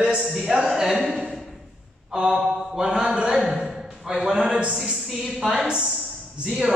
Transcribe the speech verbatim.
is the ln of one hundred, okay, one hundred sixty times zero